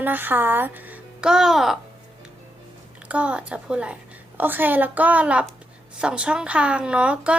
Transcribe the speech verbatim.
นะคะก็ก็จะพูดอะไรโอเคแล้วก็รับสองช่องทางเนาะก็